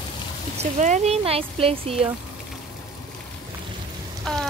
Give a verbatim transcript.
It's a very nice place here. Uh,